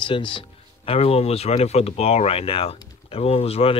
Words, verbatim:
since everyone was running for the ball right now. Everyone was running